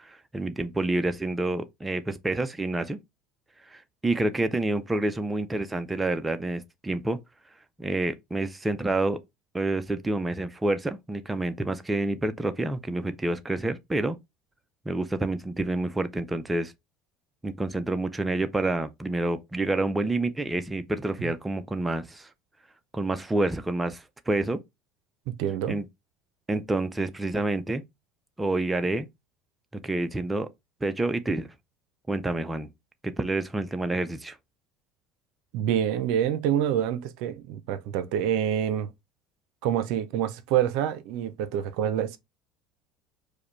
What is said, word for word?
en mi tiempo libre haciendo eh, pues pesas, gimnasio. Y creo que he tenido un progreso muy interesante, la verdad, en este tiempo. Eh, me he centrado eh, este último mes en fuerza, únicamente más que en hipertrofia, aunque mi objetivo es crecer, pero me gusta también sentirme muy fuerte, entonces me concentro mucho en ello para primero llegar a un buen límite y así hipertrofiar como con más, con más fuerza, con más peso. Entiendo. En- entonces, precisamente, hoy haré lo que viene siendo pecho y tríceps. Cuéntame, Juan, ¿qué tal eres con el tema del ejercicio? Bien, bien. Tengo una duda antes que para contarte. Em, ¿cómo así? ¿Cómo haces fuerza y hipertrofia? ¿Cuál es la-